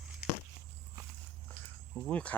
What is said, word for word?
อุ้ยขา